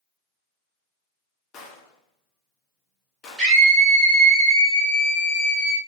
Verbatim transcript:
(no speech)